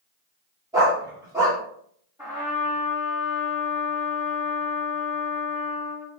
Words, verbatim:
(no speech)